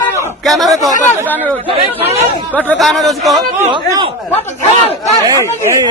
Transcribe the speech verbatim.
क्या नाम है को पत्रकार को पत्रकार को